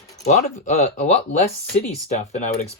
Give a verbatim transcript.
A lot of uh, a lot less city stuff than I would expect.